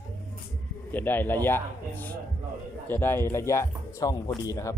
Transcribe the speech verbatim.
จะได้ระยะจะได้ระยะช่องพอดีนะครับ